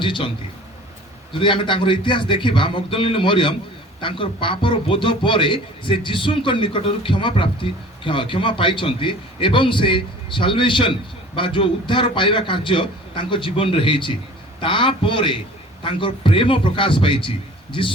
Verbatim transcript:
যদি আমি তাଙ୍କର ইতিহাস দেখিবা মগদলিনী মরিয়ম ତାଙ୍କର ପାପର ବୋଧ ପରେ ସେ ଯୀଶୁଙ୍କ ନିକଟରୁ କ୍ଷମା ପ୍ରାପ୍ତି କ୍ଷମା ପାଇଛନ୍ତି ଏବଂ ସେ ସାଲଭେସନ୍ ବା ଯେଉଁ ଉଦ୍ଧାର ପାଇବା କାର୍ଯ୍ୟ ତାଙ୍କ ଜୀବନରେ ହେଇଛି ତାପରେ ତାଙ୍କର ପ୍ରେମ ପ୍ରକାଶ ପାଇଛି।